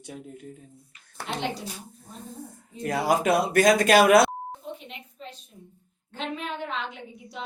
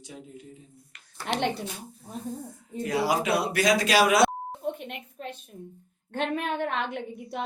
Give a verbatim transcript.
I'd like to know. Yeah, after behind the camera. Okay, next question. घर में अगर आग लगेगी तो